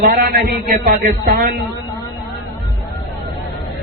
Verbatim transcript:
द्वारा नहीं कि पाकिस्तान